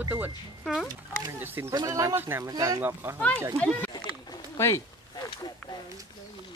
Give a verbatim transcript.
tuột mìnhจะxin cái tấm bánh namมันจะงอบở hông chạy.